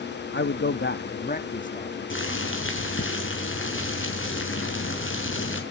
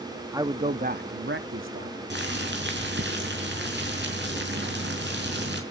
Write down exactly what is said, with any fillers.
I would go back and wreck these guys.